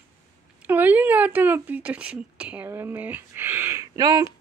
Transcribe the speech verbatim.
Are you not gonna beat the Tim Terror, man? No, I'm